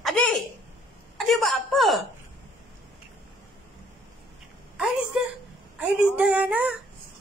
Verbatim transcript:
Adik, adik buat apa? Iris dah, Iris Diana.